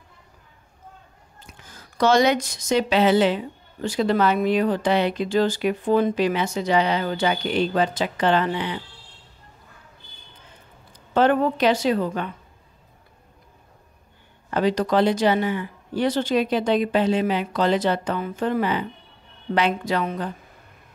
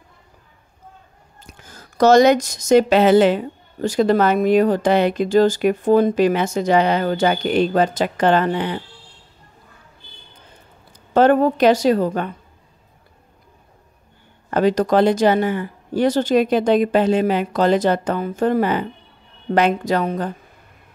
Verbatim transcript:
College से पहले उसके दिमाग में ये होता है कि जो उसके फ़ोन पे मैसेज आया है वो जाके एक बार चेक कराना है, पर वो कैसे होगा, अभी तो कॉलेज जाना है। ये सोच के कहता है कि पहले मैं कॉलेज आता हूँ फिर मैं बैंक जाऊँगा।